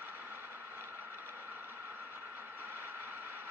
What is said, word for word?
(no speech)